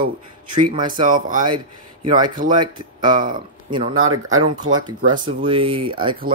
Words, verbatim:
treat myself. I'd, you know, I collect, uh, you know, not, I don't collect aggressively. I collect